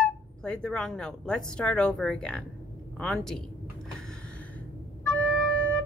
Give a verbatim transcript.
Played the wrong note. Let's start over again on D.